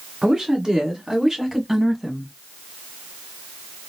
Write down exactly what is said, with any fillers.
I wish I did. I wish I could unearth him.